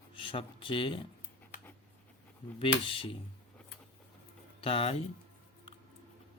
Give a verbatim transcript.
সবচেয়ে বেশি, তাই